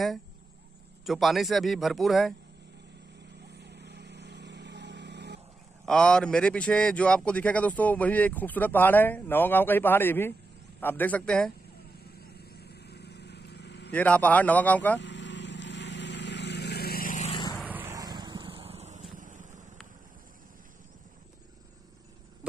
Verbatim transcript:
हैं जो पानी से अभी भरपूर है। और मेरे पीछे जो आपको दिखेगा दोस्तों वही एक खूबसूरत पहाड़ है, नवागांव का ही पहाड़, ये भी आप देख सकते हैं। ये रहा पहाड़ नवागांव का।